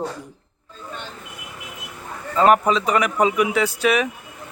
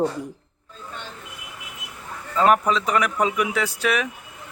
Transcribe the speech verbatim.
আমার ফলের দোকানে ফল কিনতে এসছে।